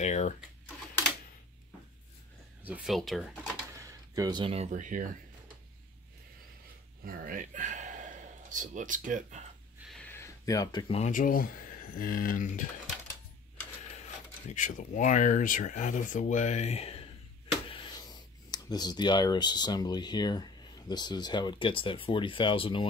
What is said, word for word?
air. There's a filter goes in over here. All right, so let's get the optic module and make sure the wires are out of the way. This is the iris assembly here. This is how it gets that forty thousand to one